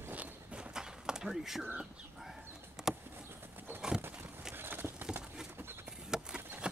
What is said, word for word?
Pretty sure.